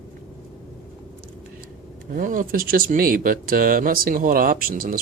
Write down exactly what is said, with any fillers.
I don't know if it's just me, but uh, I'm not seeing a whole lot of options on this